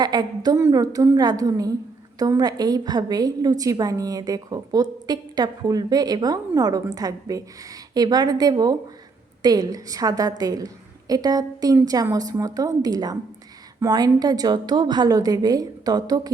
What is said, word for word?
একদম নতুন রাঁধুনি তোমরা এইভাবে লুচি বানিয়ে দেখো, প্রত্যেকটা ফুলবে এবং নরম থাকবে। এবার দেব তেল, সাদা তেল, এটা তিন চামচ মতো দিলাম। ময়ানটা যত ভালো দেবে তত